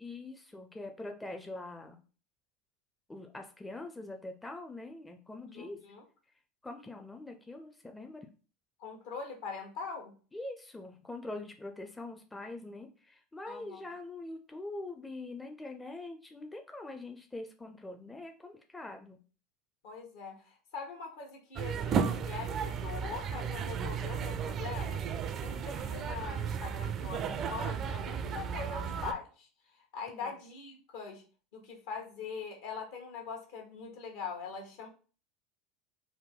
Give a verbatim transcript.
Isso, que é, protege lá o- as crianças até tal, né? É como diz. Uhum. Como que é o nome daquilo? Você lembra? Controle parental? Isso, controle de proteção aos pais, né? Mas Uhum. já no YouTube, na internet, não tem como a gente ter esse controle, né? É complicado. Pois é. Sabe uma coisa que a gente me ajudou, mas não resolveu o problema? Eu vi uma Instagram que uma coach faz. Aí dá Hum. dicas do que fazer. Ela tem um negócio que é muito legal. Ela chama